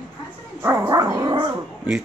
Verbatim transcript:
You